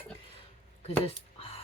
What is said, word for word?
그래서